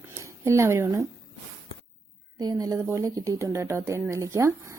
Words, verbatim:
എല്ലാവരും ഒന്ന് നല്ലതുപോലെ കിട്ടിയിട്ടുണ്ട് കേട്ടോ തേൻ നെല്ലിക്ക.